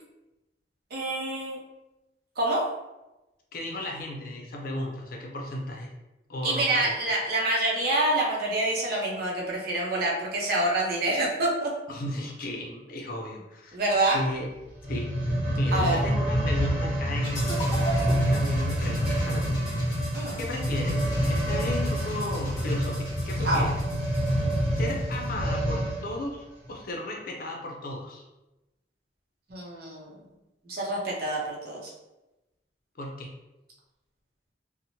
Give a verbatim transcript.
Mm, ¿cómo? ¿Qué dijo la gente de esa pregunta? O sea, ¿qué porcentaje? Y O no mira, sabes. la, la mayoría, la mayoría dice lo mismo, de que prefieren volar porque se ahorran dinero, Es que es obvio. ¿verdad? Eh, sí. Mira, A yo te ver. tengo una pregunta acá en, en una pregunta. ¿Qué prefieres? Esta es un poco filosófica. ¿Qué prefieres? Ah, ¿Ser amada por todos o ser respetada por todos? mm, ser respetada por todos. ¿Por qué?